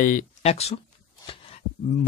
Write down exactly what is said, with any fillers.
একশো